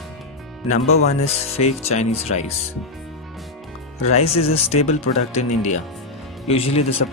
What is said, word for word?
Number one is fake Chinese rice. Rice is a staple product in India. Usually the supply